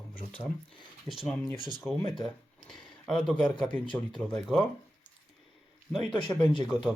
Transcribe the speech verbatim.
wrzucam. Jeszcze mam nie wszystko umyte, ale do garka pięciolitrowego. No i to się będzie gotowe.